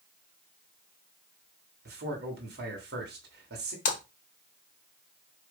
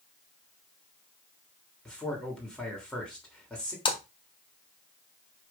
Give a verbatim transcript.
The fork opened fire first. A si